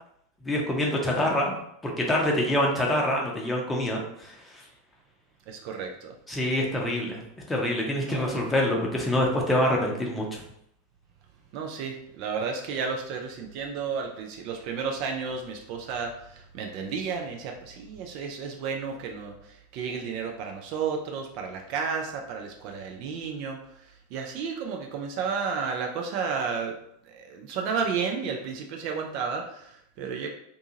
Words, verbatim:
vives comiendo chatarra, porque tarde te llevan chatarra, no te llevan comida. Es correcto. Sí, es terrible, es terrible. Tienes que resolverlo, porque si no después te vas a arrepentir mucho. No, sí, la verdad es que ya lo estoy resintiendo. Al principio, los primeros años mi esposa me entendía, me decía, pues sí, eso, eso es bueno que, no, que llegue el dinero para nosotros, para la casa, para la escuela del niño. Y así como que comenzaba la cosa, eh, sonaba bien y al principio sí aguantaba, pero ya